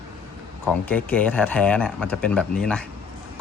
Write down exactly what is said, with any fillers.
ของเก๋ๆแท้ๆเนี่ยมันจะเป็นแบบนี้นะ